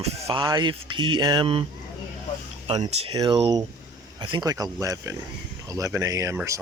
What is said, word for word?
five p m until I think like eleven a m or something.